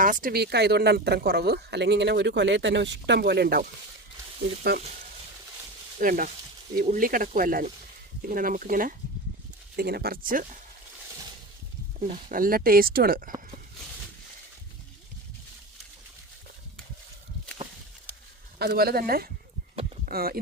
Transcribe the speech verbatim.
Last week ആയതുകൊണ്ടാണ് ഇത്രയും കുറവ്. അല്ലെങ്കിൽ ഇങ്ങനെ ഒരു കൊലയിൽ തന്നെ ഇഷ്ടം പോലെ ഉണ്ടാവും. ഇതിപ്പം വേണ്ട ഈ ഉള്ളി കിടക്കുമല്ലാനും ഇങ്ങനെ നമുക്കിങ്ങനെ ഇങ്ങനെ പറിച്ച് ഉണ്ടോ, നല്ല ടേസ്റ്റുമാണ്. അതുപോലെ തന്നെ